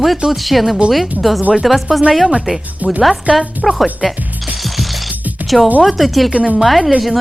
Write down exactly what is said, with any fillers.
Ви тут ще не були? Дозвольте вас познайомити. Будь ласка, проходьте. Чого тут тільки немає для жінок.